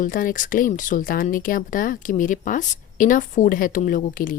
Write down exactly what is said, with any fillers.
सुल्तान exclaimed, सुल्तान ने क्या बताया कि मेरे पास इनफ फूड है तुम लोगों के लिए।